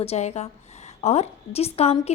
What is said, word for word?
हो जाएगा। और जिस काम के